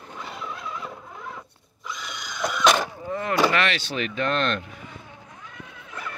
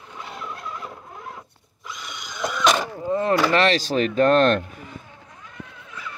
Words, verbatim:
Oh, nicely done.